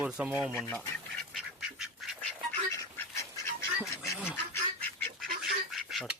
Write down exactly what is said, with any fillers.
ஒரு சம்பவம் பண்ணா.